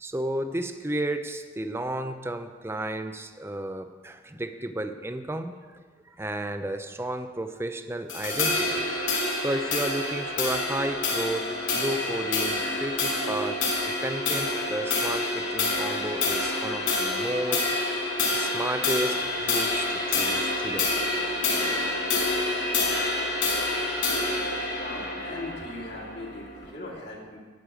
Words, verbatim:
So this creates the long-term client's uh, predictable income and a strong professional identity. So if you are looking for a high growth, low coding, creative path, the content plus marketing combo is one of the most smartest routes to choose today. Yeah, and you have made it, you know, helped me